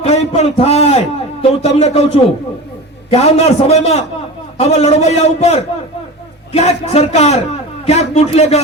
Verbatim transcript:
કઈ પણ થાય તો હું તમને કહું છું કે આવનાર સમયમાં આવા લડવૈયા ઉપર ક્યાંક સરકાર ક્યાંક બુટલેગર